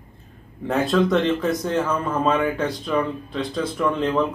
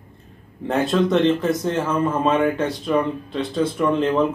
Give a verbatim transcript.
natural तरीके से हम हमारे टेस्टोस्टेरोन टेस्टोस्टेरोन लेवल